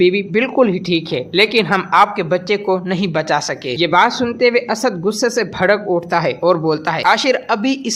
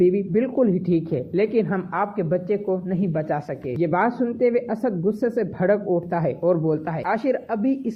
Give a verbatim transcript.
Baby बिल्कुल ही ठीक है, लेकिन हम आपके बच्चे को नहीं बचा सके। ये बात सुनते हुए असद गुस्से से भड़क उठता है और बोलता है, आशिर अभी इस